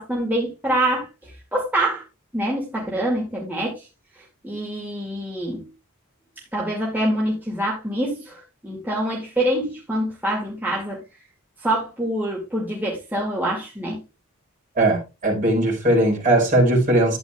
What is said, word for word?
também para postar, né, no Instagram, na internet, e talvez até monetizar com isso. Então é diferente de quando tu faz em casa só por, por diversão, eu acho, né? É, é bem diferente. Essa é a diferença